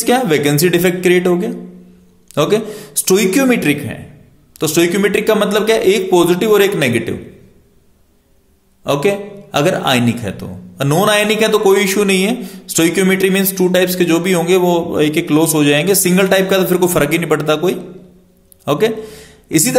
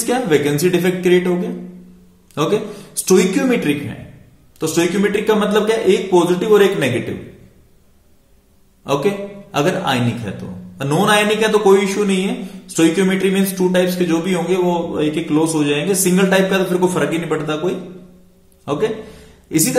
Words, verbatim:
क्या है, vacancy defect create हो गया। ओके, स्टोइकियोमेट्रिक है तो स्टोइकियोमेट्रिक का मतलब क्या है, एक पॉजिटिव और एक नेगेटिव। ओके, अगर आयनिक है तो, नॉन आयनिक है तो कोई इश्यू नहीं है। स्टोइकियोमेट्री मींस टू टाइप्स के जो भी होंगे वो एक एक क्लोज हो जाएंगे। सिंगल टाइप का तो फिर कोई फर्क ही नहीं पड़ता कोई। ओके, इसी